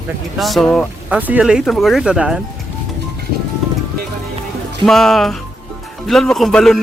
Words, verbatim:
Nakita. So, I'll see you later. Mag-order tadaan. Ma, bilan mo kung balon